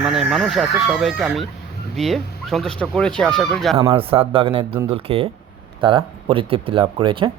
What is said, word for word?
মানে মানুষ আছে সবাইকে আমি দিয়ে সন্তুষ্ট করেছি। আশা করি আমার ছাদ বাগানের দুন্দুল খেয়ে তারা পরিতৃপ্তি লাভ করেছে।